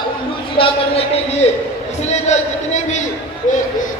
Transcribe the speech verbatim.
उल्लू सीधा करने के लिए, इसलिए जो जितने भी